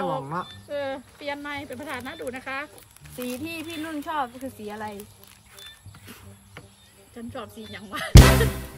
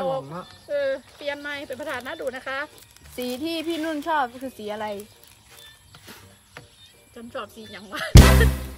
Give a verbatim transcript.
มองเนาะเออเปลี่ยนใหม่เป็นประธานนะดูนะคะสีที่พี่นุ่นชอบคือสีอะไรฉันชอบสีอย่างวะ